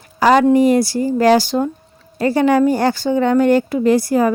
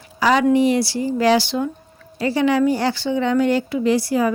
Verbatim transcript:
আর নিয়েছি বেসন, এখানে আমি একশো গ্রামের একটু বেশি হবে